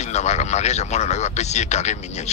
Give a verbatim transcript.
na mariage à moi na yo apesi carré minier